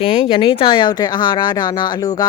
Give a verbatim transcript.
တင်ယနေ့ကြရောက်တဲ့အာဟာရဒါနအလှူက